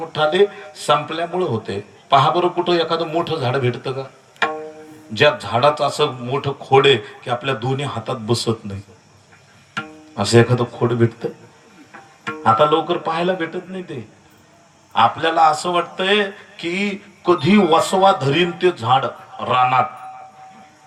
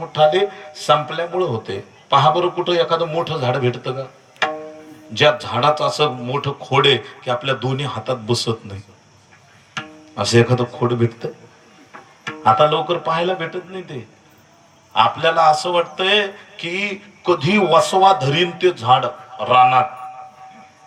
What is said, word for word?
मोठाले संपल्यामुळे होते. पहा बरं कुठं एखादं मोठं झाड भेटतं का ज्या झाडाचं असं मोठं खोड आहे की आपल्या दोन्ही हातात बसत नाही, असं एखादं खोड भेटतं? आता लवकर पाहायला भेटत नाही. ते आपल्याला असं वाटतंय की कधी वसवा धरीन ते झाड रानात,